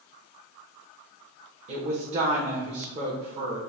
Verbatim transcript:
It was Dinah who spoke first.